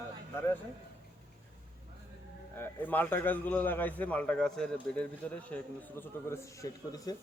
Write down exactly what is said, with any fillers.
এই মালটা গাছগুলো লাগাইছে, মালটা গাছের বেডের ভিতরে সে ছোট ছোট করে সেট করেছে।